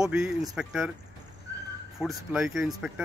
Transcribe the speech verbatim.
वो भी inspector food supply के इंस्पेक्टर